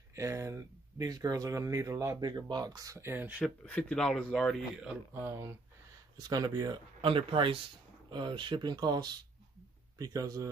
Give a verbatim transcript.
and these girls are going to need a lot bigger box, and ship fifty dollars is already um it's going to be a underpriced uh shipping cost because uh